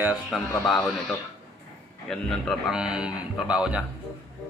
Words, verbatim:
ng trabaho nito. Yan ang, tra ang trabaho niya.